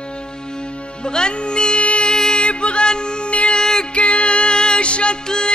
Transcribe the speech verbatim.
بغني بغني الكل شكل